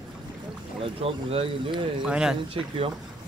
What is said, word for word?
Ya çok güzel geliyor. Aynen. Seni çekiyorum.